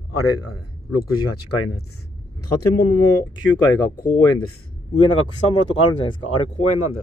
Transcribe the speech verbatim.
あれ、ろくじゅうはちかいのやつ。建物のきゅうかいが公園です。上なんか草むらとかあるんじゃないですか。あれ公園なんだよ。